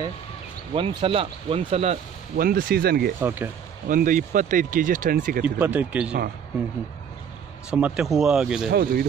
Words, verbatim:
ಒಂದು ಸಲ ಒಂದು ಸಲ ಒಂದು ಸೀಸನ್ಗೆ ಓಕೆ ಒಂದು ಇಪ್ಪತ್ತೈದು ಕೆ ಜಿ ಅಷ್ಟು ಹಣ್ಣು ಸಿಗುತ್ತೆ. ಇಪ್ಪತ್ತೈದು ಕೆ ಜಿ. ಹ್ಞೂ ಹ್ಞೂ ಸೊ ಮತ್ತೆ ಹೂವು ಆಗಿದೆ. ಹೌದು, ಇದು